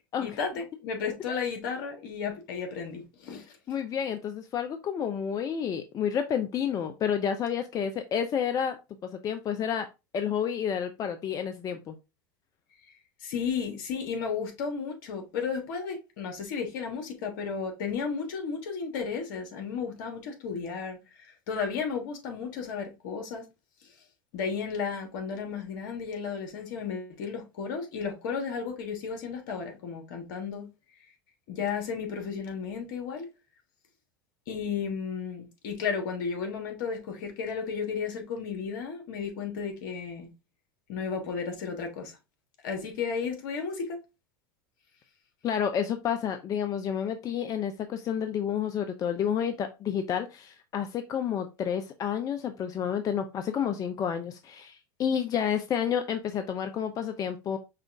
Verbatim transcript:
Okay. Y Tate me prestó la guitarra y ahí aprendí. Muy bien, entonces fue algo como muy, muy repentino, pero ya sabías que ese, ese era tu pasatiempo, ese era el hobby ideal para ti en ese tiempo. Sí, sí, y me gustó mucho, pero después de, no sé si dejé la música, pero tenía muchos, muchos intereses. A mí me gustaba mucho estudiar, todavía me gusta mucho saber cosas. De ahí en la, cuando era más grande y en la adolescencia me metí en los coros, y los coros es algo que yo sigo haciendo hasta ahora, como cantando ya semiprofesionalmente igual. Y, mm, y claro, cuando llegó el momento de escoger qué era lo que yo quería hacer con mi vida, me di cuenta de que no iba a poder hacer otra cosa. Así que ahí estudié música. Claro, eso pasa. Digamos, yo me metí en esta cuestión del dibujo, sobre todo el dibujo dita- digital, hace como tres años aproximadamente, no, hace como cinco años. Y ya este año empecé a tomar como pasatiempo